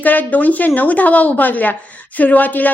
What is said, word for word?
करत दोनशे नऊ धावा उभारल्या. सुरुवातीला